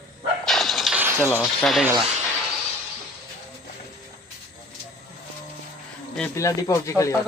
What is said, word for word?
चलो स्टार्ट हो गला ए पिलाटी पबजी खेलिया।